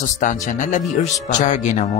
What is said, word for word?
sustansya na labi or spa. Char, ginawa.